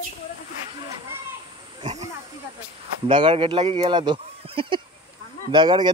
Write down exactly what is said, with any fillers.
दगड घेतला की गेला तो दगड घेत